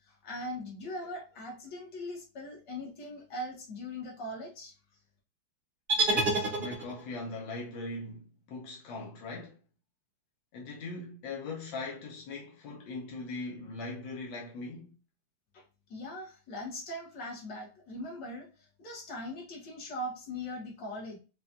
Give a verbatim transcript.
And did you ever accidentally spill anything else during a college? Yes, my coffee and the library books count, right? And did you ever try to sneak food into the library like me? Yeah, lunchtime flashback. Remember those tiny tiffin shops near the college?